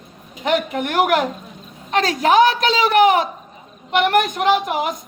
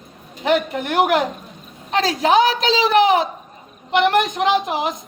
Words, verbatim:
हे कलियुग आहे आणि या कलियुगात परमेश्वराचा